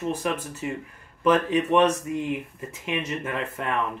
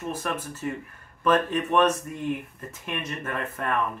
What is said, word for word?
substitute, but it was the, the tangent that I found